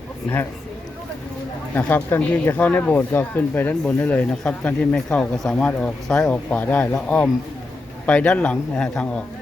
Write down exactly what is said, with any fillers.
นะฮะนะครับท่านที่จะเข้าในโบสถ์ก็ขึ้นไปด้านบนได้เลยนะครับท่านที่ไม่เข้าก็สามารถออกซ้ายออกขวาได้แล้วอ้อมไปด้านหลังนะฮะทางออก